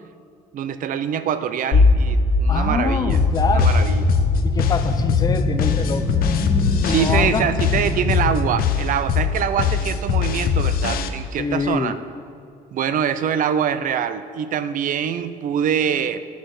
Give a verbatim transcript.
donde está la línea ecuatorial y una ah, maravilla, claro. Una maravilla. ¿Y qué pasa? Si se detiene el reloj. Sí se, o sea, sí se detiene el agua, el agua. ¿Sabes que el agua hace cierto movimiento, verdad? En cierta sí. zona. Bueno, eso del agua es real. Y también pude